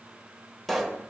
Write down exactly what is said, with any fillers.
(no speech)